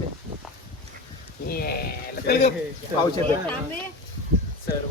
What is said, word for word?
पाऊस येतो.